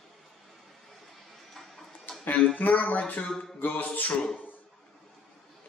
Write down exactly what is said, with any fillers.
And now my tube goes through.